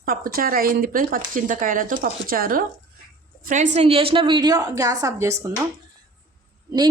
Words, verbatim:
పప్పుచారు అయింది. ఇప్పుడు పచ్చి చింతకాయలతో పప్పుచారు. ఫ్రెండ్స్ నేను చేసిన వీడియో గ్యాస్ ఆఫ్ చేసుకుందాం.